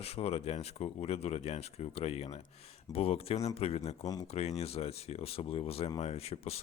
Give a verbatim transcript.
першого радянського уряду Радянської України. Був активним провідником українізації, особливо займаючи посаду